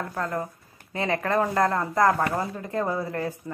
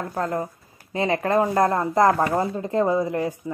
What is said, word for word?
కలపాలో, నేను ఎక్కడ ఉండాలో అంతా ఆ భగవంతుడికే వదిలివేస్తున్నాను.